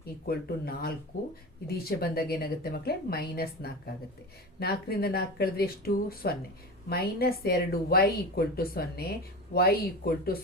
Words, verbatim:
Equal to ನಾಲ್ಕು. ಇದು ಈಚೆ ಬಂದಾಗ ಏನಾಗುತ್ತೆ ಮಕ್ಕಳೇ, ಮೈನಸ್ ನಾಲ್ಕು ಆಗುತ್ತೆ. ನಾಲ್ಕರಿಂದ ನಾಲ್ಕು ಕಳೆದ್ರೆ ಎಷ್ಟು, ಸೊನ್ನೆ. ಮೈನಸ್ ಎರಡು ವೈ ಈಕ್ವಲ್ ಟು ಸೊನ್ನೆ, ವೈ ಈಕ್ವಲ್ ಟು